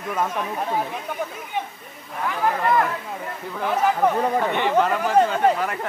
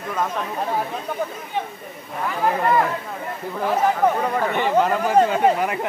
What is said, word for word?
ఇప్పుడు